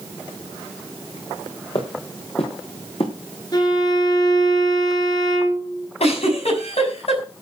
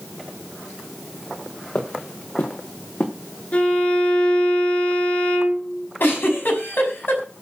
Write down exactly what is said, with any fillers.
(no speech)